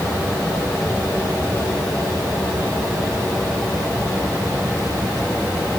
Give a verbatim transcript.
(no speech)